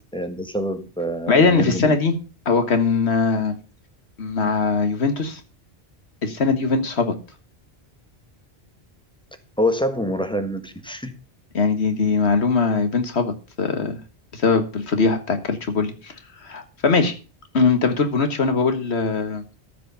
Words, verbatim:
بسبب بعيدا ان في السنه دي هو كان آه، مع يوفنتوس. السنه دي يوفنتوس هبط. هو سابهم وراح ريال مدريد. يعني دي دي معلومه، يوفنتوس هبط آه، بسبب الفضيحه بتاع كالتشوبولي. فماشي. انت بتقول بونوتشي وانا بقول آه،